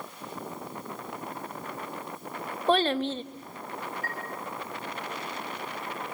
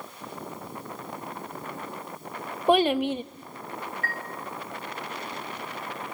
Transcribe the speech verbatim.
Hola, miren.